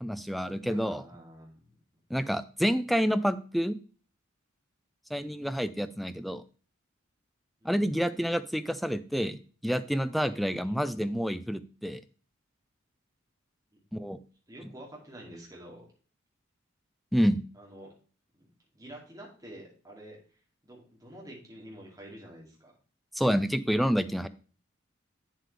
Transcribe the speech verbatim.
話はあるけど、なんか前回のパック、シャイニングハイってやつなんやけど、あれでギラティナが追加されて、ギラティナダークライがマジで猛威振るって、もよく分かってないんですけど、う、うん。あの、ギラティナって、あれ、ど、どのデッキにも入るじゃないですか。そうやね。結構いろんなデッキに入